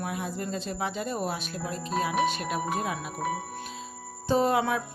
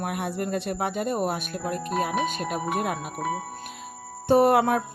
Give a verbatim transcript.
আমার হাজব্যান্ড গেছে বাজারে, ও আসলে পরে কি আনে সেটা বুঝে রান্না করব। তো আমার